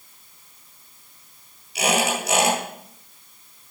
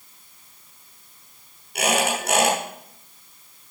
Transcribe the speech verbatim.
(no speech)